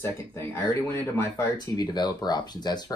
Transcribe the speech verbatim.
Second thing, I already went into my Fire T V developer options. As for